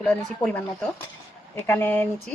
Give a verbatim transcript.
তুলে নিয়েছি পরিমাণ মতো। এখানে নিচ্ছি